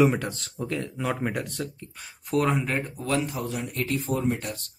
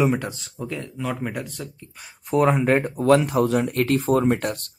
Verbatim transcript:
kilometers. Okay, not meters. It's four hundred one thousand eighty-four meters.